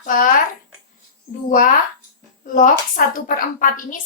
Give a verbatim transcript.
per dua log satu per empat ini